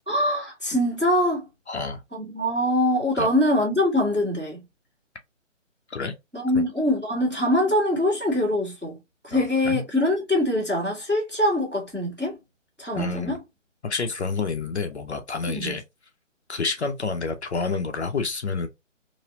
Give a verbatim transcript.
진짜? 어. 아 어 그러니까 나는 완전 반대인데. 그래? 나는 그럼 어 나는 잠 안 자는 게 훨씬 괴로웠어. 아 그래? 되게 그런 느낌 들지 않아? 술 취한 것 같은 느낌? 잠 안 음. 자면? 확실히 그런 건 있는데 뭔가 나는 음. 이제 그 시간 동안 내가 좋아하는 거를 하고 있으면은